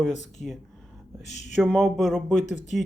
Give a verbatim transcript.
обов'язки, що мав би робити в тій